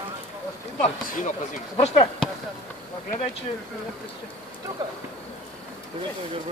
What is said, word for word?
Vino, pazim. Proste. Gledaj, če... Struka.